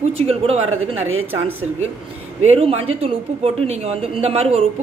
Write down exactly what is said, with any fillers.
பூச்சிகள் கூட வர்றதுக்கு நிறைய சான்ஸ் இருக்குது. வெறும் மஞ்சத்தூள் உப்பு போட்டு நீங்கள் வந்து இந்த மாதிரி ஒரு உப்பு